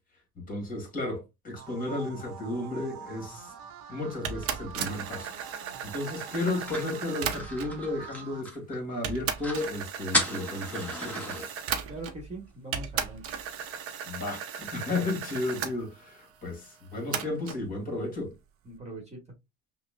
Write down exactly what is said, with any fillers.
Entonces, claro, exponer a la incertidumbre es muchas veces el primer paso. Entonces, quiero exponerte a la incertidumbre dejando este tema abierto, este, que lo pensemos. Claro que sí, vamos a ver. Va, chido, chido. Pues, buenos tiempos y buen provecho. Un provechito.